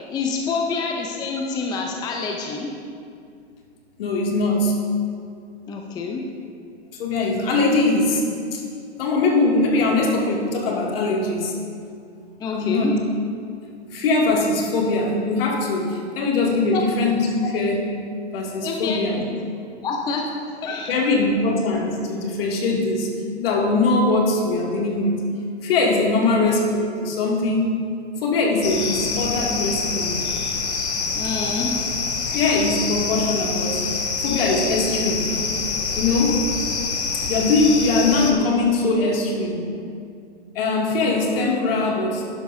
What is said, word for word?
Is phobia the same thing as allergy? No, it's not. Okay. Phobia is allergies. Come on, maybe maybe our next topic we'll talk about allergies. Okay. Um, fear versus phobia. You have to let me just give you a difference between fear versus phobia. Very important to differentiate this so that we know what we are dealing with. Fear is a normal response to something. Phobia is a disordered response. Mm. Fear is proportional, but phobia is extreme. You know, you are doing, you are now becoming so extreme. Um, fear is temporal, but